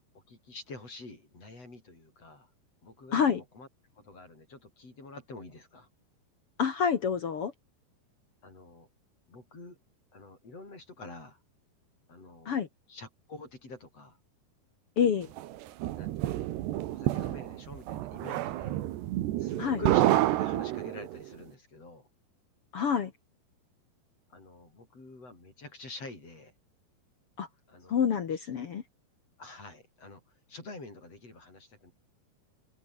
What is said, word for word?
お聞きしてほしい悩みというか、僕がいはい。つも困ってることがあるんで、ちょっと聞いてもらってもいいですか？あ、はい、どうぞ。あの、僕、あの、いろんな人から、あの、はい。社交的だとか、ええ。なんていうの、お酒飲めるでしょみたいなイメージですっはい。ごい人前で話しかけられたりするんですけど、はい。あの、僕はめちゃくちゃシャイで、あ、あのそうなんですね。はい、あの、初対面とかできれば話したく